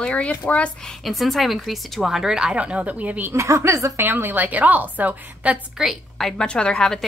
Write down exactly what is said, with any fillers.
area for us. And since I've increased it to one hundred, I don't know that we have eaten out as a family like at all. So that's great. I'd much rather have it there.